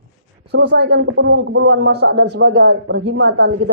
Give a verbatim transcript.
selesaikan keperluan-keperluan masak dan sebagai perkhidmatan kita